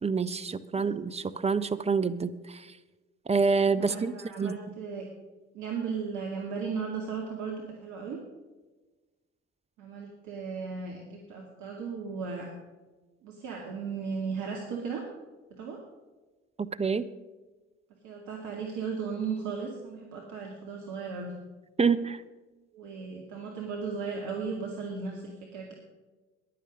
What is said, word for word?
ماشي، شكرا شكرا شكرا جدا. آه بس كانت كمان لذيذة. عملت جنب الجمبري النهارده سلطة برضو كانت حلوة قوي. عملت آه، جبت افوكادو وبصي ع- يعني هرسته كده في طبق. اوكي. بعد كده قطعت عليه خيار صغنون خالص، انا بحب اقطع الخضار صغير قوي. وطماطم برضو صغير قوي، وبصل نفس الفكرة كده.